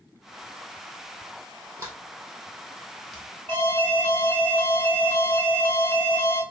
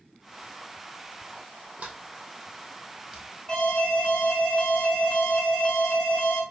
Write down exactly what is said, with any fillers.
(no speech)